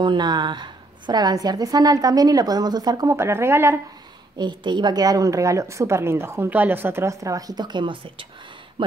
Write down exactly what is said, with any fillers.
una fragancia artesanal también y lo podemos usar como para regalar. Este, y va a quedar un regalo súper lindo junto a los otros trabajitos que hemos hecho.